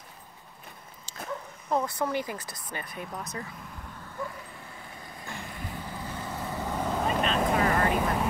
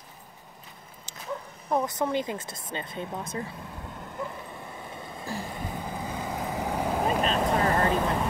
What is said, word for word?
Oh, so many things to sniff, hey, Bosser? I got